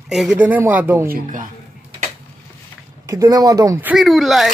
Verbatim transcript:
ये कितने मादम कितने मादम फिर